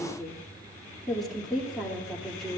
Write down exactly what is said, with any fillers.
There was complete silence after Julie